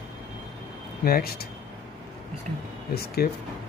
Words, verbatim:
Next, escape.